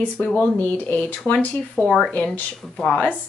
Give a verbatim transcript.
we will need a twenty-four inch vase.